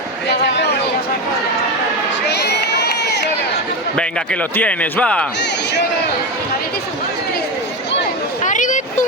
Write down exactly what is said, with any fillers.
Venga, que lo tienes, va. Arriba y pum.